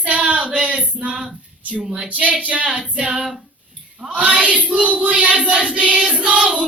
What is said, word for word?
Весна, чумачеча ця, а із клубу, як завжди, знову